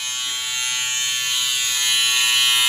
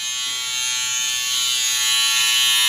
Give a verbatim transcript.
(no speech)